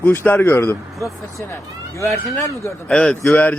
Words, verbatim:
kuşlar gördüm. Profesyonel. Güvercinler mi gördün? Evet, güvercin.